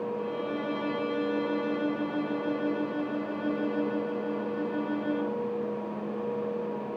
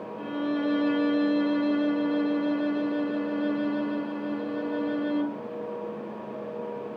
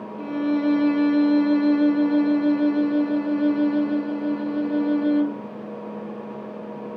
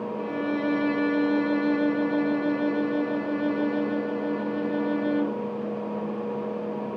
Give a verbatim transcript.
(no speech)